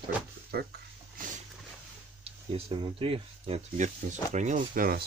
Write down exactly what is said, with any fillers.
Так, так. Если внутри нет, бирка не сохранилась для нас.